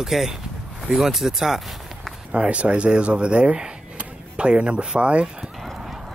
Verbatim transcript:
Okay, we're going to the top. Alright, so Isaiah's over there. Player number five.